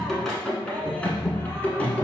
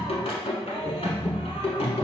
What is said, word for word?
(no speech)